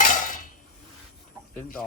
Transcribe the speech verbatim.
tính to.